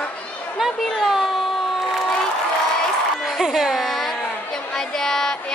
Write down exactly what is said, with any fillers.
Nabila. Hai guys, semuanya yang ada